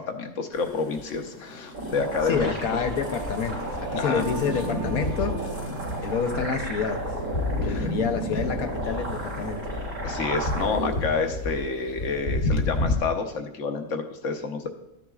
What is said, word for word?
departamentos, creo, provincias de acá. Sí, de acá hay departamentos. Aquí ah. se les dice departamento y luego están las ciudades. Que sería la ciudad es la capital del departamento. Así es, ¿no? Acá este, eh, se les llama estados, el equivalente a lo que ustedes son los